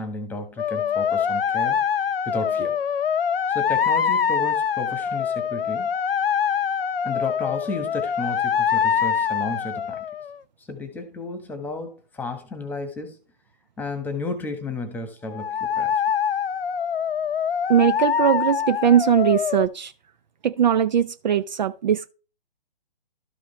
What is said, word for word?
understanding, doctor can focus on care without fear. So technology provides professional security, and the doctor also uses the technology for the research alongside the practice. So digital tools allow fast analysis and the new treatment methods develop quicker as Medical progress depends on research. Technology spreads up, dis-